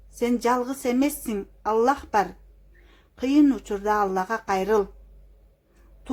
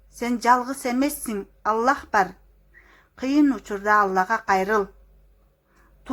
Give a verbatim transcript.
Sen жалgыз эмессиң, Аллах бар. Кыйын учурда Аллага кайрыл.